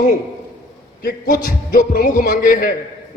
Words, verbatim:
हूं कि कुछ जो प्रमुख मांगे हैं